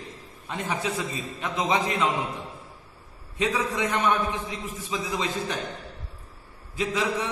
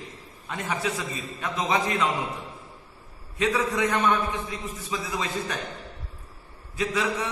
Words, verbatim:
आणि हर्षद सदगीर या दोघांचंही नाव नव्हतं. हे तर खरं ह्या मराठी केसरी कुस्ती स्पर्धेचं वैशिष्ट्य आहे, जे तर्क